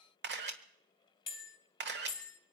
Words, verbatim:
(no speech)